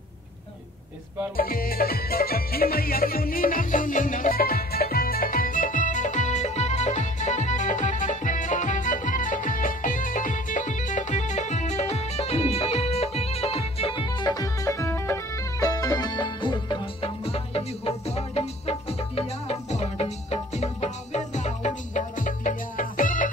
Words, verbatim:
इस बार